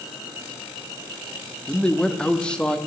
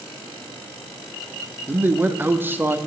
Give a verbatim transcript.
Then they went outside.